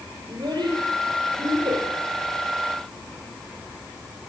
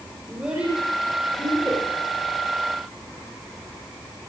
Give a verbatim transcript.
Really?